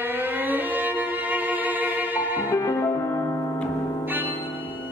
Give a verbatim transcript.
(no speech)